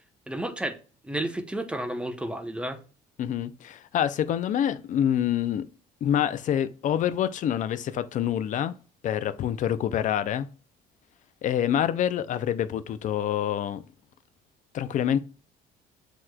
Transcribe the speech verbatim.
Ed è mo- cioè, nell'effettivo è tornato molto valido, eh. Mhm. Ah, secondo me, mm, ma se Overwatch non avesse fatto nulla per appunto recuperare, eh, Marvel avrebbe potuto tranquillamente.